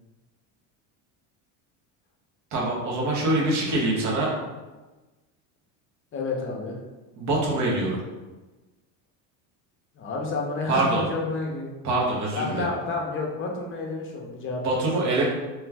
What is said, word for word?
Tamam, o zaman şöyle bir şık edeyim sana. Evet abi. Batum'u eliyorum. Abi sen bana yanlış Pardon. cevabına gidiyorsun. Pardon, özür Tamam dilerim. tamam tamam yok. Batum'u elemiş oldu. Cevap. Batum'u ele